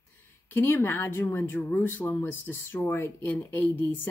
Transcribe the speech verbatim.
Can you imagine when Jerusalem was destroyed in A D